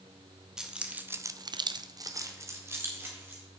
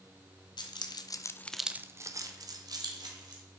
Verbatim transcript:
(no speech)